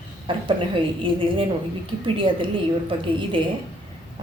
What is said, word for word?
ಹರಪನಹಳ್ಳಿ. ಇದೇನೇ ನೋಡಿ ವಿಕಿಪೀಡಿಯಾದಲ್ಲಿ ಇವ್ರ ಬಗ್ಗೆ ಇದೆ.